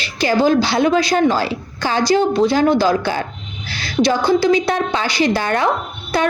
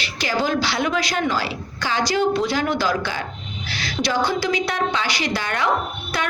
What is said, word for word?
কেবল ভালোবাসা নয়, কাজেও বোঝানো দরকার। যখন তুমি তার পাশে দাঁড়াও, তার